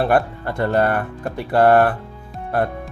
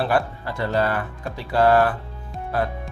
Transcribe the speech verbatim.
angkat adalah ketika uh,